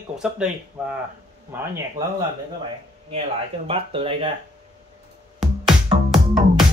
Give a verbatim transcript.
cục sub đi và mở nhạc lớn lên để các bạn nghe lại cái bass từ đây ra.